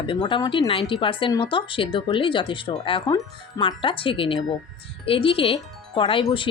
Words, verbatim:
মোটামুটি ninety percent মতো সেদ্ধ করলেই যথেষ্ট। এখন মাঠটা ছেঁকে নেব। এদিকে কড়াই বসিয়ে